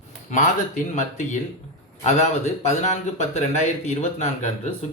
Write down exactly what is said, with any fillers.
மாதத்தின் மத்தியில், அதாவது பதினான்கு பத்து ரெண்டாயிரத்தி இருபத்தி நான்கு அன்று